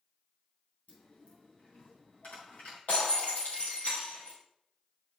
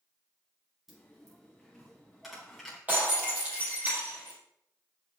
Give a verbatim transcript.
(no speech)